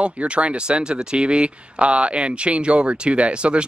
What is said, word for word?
you're trying to send to the T V uh, and change over to that. So there's